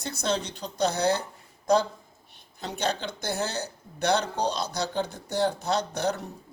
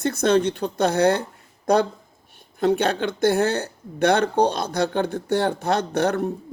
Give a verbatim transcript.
six आयोजित होता है तब हम क्या करते हैं, दर को आधा कर देते हैं, अर्थात दर